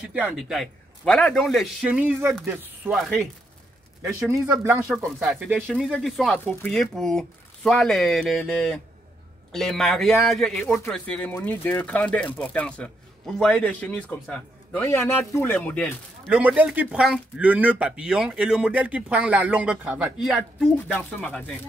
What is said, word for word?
En détail. Voilà donc les chemises de soirée. Les chemises blanches comme ça. C'est des chemises qui sont appropriées pour soit les, les, les, les mariages et autres cérémonies de grande importance. Vous voyez des chemises comme ça. Donc il y en a tous les modèles. Le modèle qui prend le nœud papillon et le modèle qui prend la longue cravate. Il y a tout dans ce magasin.